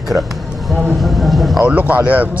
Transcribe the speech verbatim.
فكره اقول لكم عليها